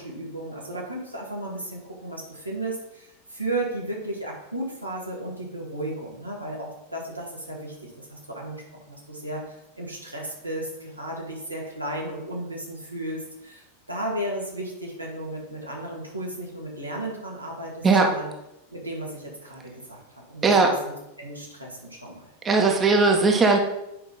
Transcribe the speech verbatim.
Übung. Also da könntest du einfach mal ein bisschen gucken, was du findest für die wirklich Akutphase und die Beruhigung, ne? Weil auch das, das ist ja wichtig, das hast du angesprochen, dass du sehr im Stress bist, gerade dich sehr klein und unwissend fühlst. Da wäre es wichtig, wenn du mit, mit anderen Tools nicht nur mit Lernen dran arbeitest, Ja. sondern mit dem, was ich jetzt gerade gesagt habe. Und das Ja. ist Entstressen schon mal. Ja, das wäre sicher